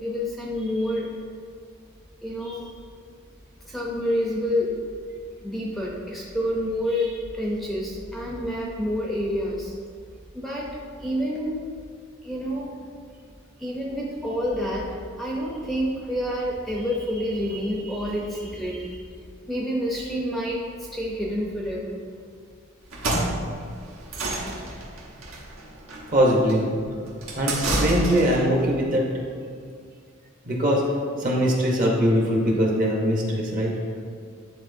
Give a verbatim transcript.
We will send more, you know, submersible deeper, explore more trenches, and map more areas. But even, you know, even with all that, I don't think we are ever fully reveal all its secret. Maybe mystery might stay hidden forever. Possibly. And strangely, I am okay with that because some mysteries are beautiful because they are mysteries, right?